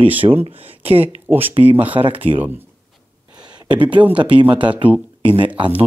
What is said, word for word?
λύσεων και ως ποίημα χαρακτήρων. Επιπλέον τα ποίηματα του είναι ανώτερα